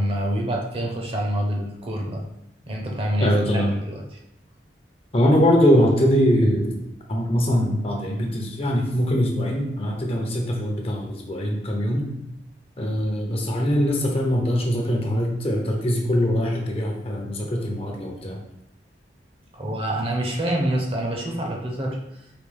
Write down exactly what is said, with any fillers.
قوي، بعد كده نخش على مواد الكور بقى. يعني انت بتعمل ايه في ايوه الجامعة تمام. دلوقتي؟ هو انا برضو هبتدي أعمل مثلا بعد قيمة أس- يعني ممكن اسبوعين. انا هبتدي اعمل ستة فوق بتاع اسبوعين وكام يوم. أه بس حاليا لسه فاهم، ما بدأتش مذاكرة امتحانات. تركيزي كله رايح اتجاه آه، مذاكرة المعادلة وبتاع. هو انا مش فاهم يا اسطى، انا بشوف على تويتر